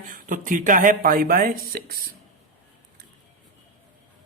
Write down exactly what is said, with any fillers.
तो थीटा है pi by six.